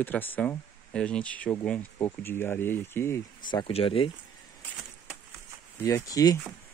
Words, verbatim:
Filtração. Aí a gente jogou um pouco de areia aqui, saco de areia. E aqui